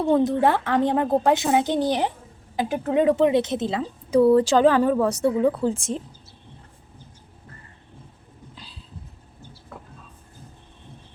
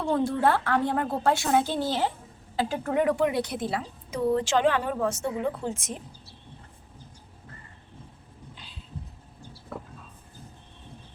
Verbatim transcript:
বন্ধুরা আমি আমার গোপাল সোনাকে নিয়ে একটা টুলের ওপর রেখে দিলাম। তো চলো আমি ওর বস্ত্রগুলো খুলছি।